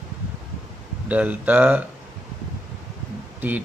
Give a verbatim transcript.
delta T